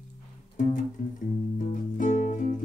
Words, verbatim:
(no speech)